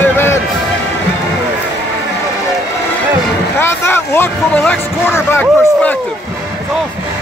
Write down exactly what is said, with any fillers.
Hey, man. How'd that look from an ex-quarterback perspective? It's awesome.